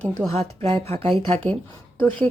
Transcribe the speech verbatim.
কিন্তু হাত প্রায় ফাঁকাই থাকে। তো সে